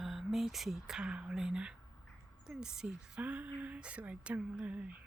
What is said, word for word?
เมฆสีขาวเลยนะเป็นสีฟ้าสวยจังเลย